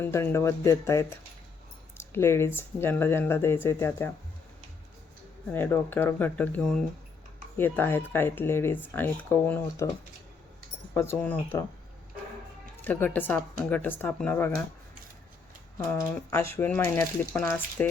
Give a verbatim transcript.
दंडवत देत आहेत लेडीज, ज्यांना ज्यांना द्यायचं आहे त्या त्या. आणि डोक्यावर घट घेऊन येत आहेत काही लेडीज. आणि इतकं ऊन होतं, खूपच ऊन होतं. तर घटस्थाप घटस्थापना बघा अश्विन महिन्यातली पण असते